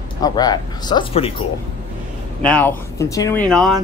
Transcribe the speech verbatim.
All right, so that's pretty cool. Now, continuing on,